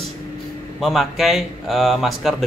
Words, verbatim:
memakai uh, masker